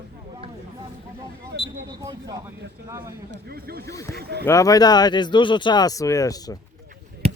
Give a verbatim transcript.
Dawaj, dawaj, to jest dużo czasu jeszcze.